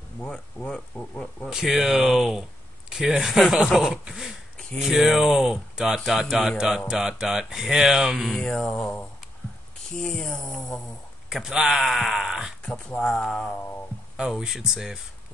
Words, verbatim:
What? What? What? What? What? Kill. Kill. Kill. Kill. Dot dot dot dot dot dot. Him. Kill. Kill. Kapla. Kaplow. Oh, we should save.